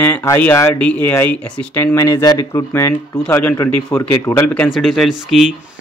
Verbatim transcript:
I R D A I assistant manager recruitment दो हज़ार चौबीस के टोटल वैकेंसी डिटेल्स की।